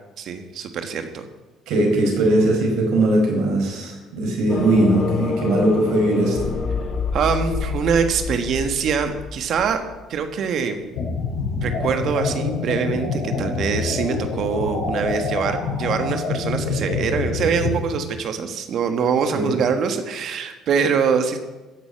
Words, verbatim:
Sí, súper cierto. ¿Qué, qué experiencia así fue como la que más decís, uy, no, qué, qué maluco fue vivir esto? Am, una experiencia, quizá creo que recuerdo así brevemente que tal vez sí me tocó una vez llevar, llevar unas personas que se, eran, se veían un poco sospechosas, no, no vamos a juzgarlos, pero sí